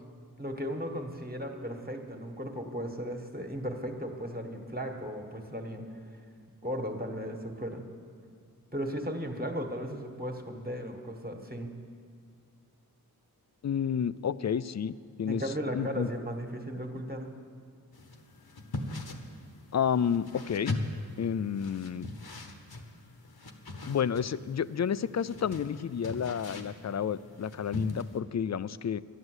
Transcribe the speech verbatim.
lo que uno considera perfecto en un cuerpo puede ser este, imperfecto, puede ser alguien flaco, puede ser alguien gordo, tal vez, fuera. Pero si es alguien flaco, tal vez se puede esconder o cosas así. Mm, ok, sí. En Tienes... cambio, la cara sí es más difícil de ocultar. Um, ok. Um, bueno, ese- yo, yo en ese caso también elegiría la, la cara, la cara linda porque digamos que